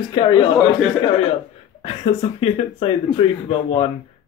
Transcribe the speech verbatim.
Just carry on. Let's just carry on. So we didn't say the truth about one